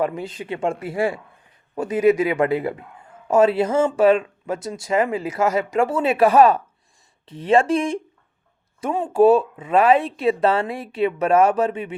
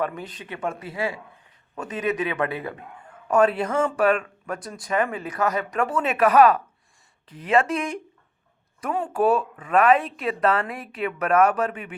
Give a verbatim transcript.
परमेश्वर के प्रति है वो धीरे धीरे बढ़ेगा भी। और यहाँ पर वचन छः में लिखा है, प्रभु ने कहा कि यदि तुमको राई के दाने के बराबर भी